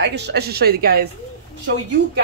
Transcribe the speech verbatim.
I, can sh I should show you the guys. Show you guys.